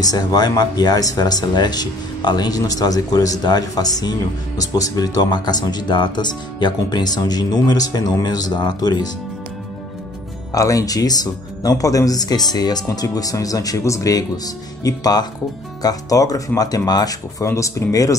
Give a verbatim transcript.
Observar e mapear a esfera celeste, além de nos trazer curiosidade e fascínio, nos possibilitou a marcação de datas e a compreensão de inúmeros fenômenos da natureza. Além disso, não podemos esquecer as contribuições dos antigos gregos. Hiparco, cartógrafo e matemático, foi um dos primeiros